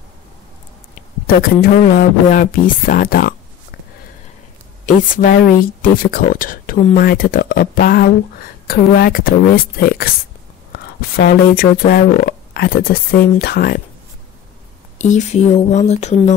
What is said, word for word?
The controller will be shut down. It's very difficult to meet the above characteristics for Ledger Driver at the same time. If you want to know